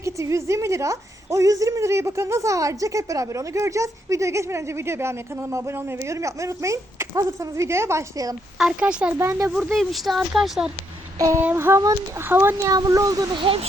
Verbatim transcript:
Paketi yüz yirmi lira. O yüz yirmi lirayı bakalım nasıl harcayacak, hep beraber onu göreceğiz. Videoya geçmeden önce videoyu beğenmeyi, kanalıma abone olmayı ve yorum yapmayı unutmayın. Hazırsanız videoya başlayalım. Arkadaşlar ben de buradayım işte arkadaşlar. Ee, havanın, havanın yağmurlu olduğunu hem